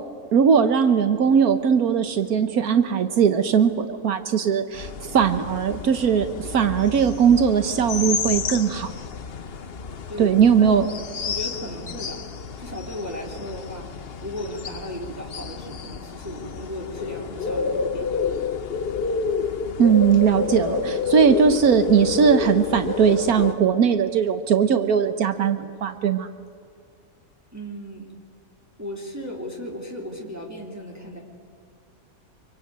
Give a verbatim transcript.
如果让员工有更多的时间去安排自己的生活的话，其实反而就是反而这个工作的效率会更好。对，你有没有？我觉得可能是的，至少对我来说的话，如果能达到一个比较好的水平，其实工作质量和效率会变高。嗯，了解了。所以就是你是很反对像国内的这种九九六的加班文化，对吗？嗯。我是我是我是我是比较辩证的看待。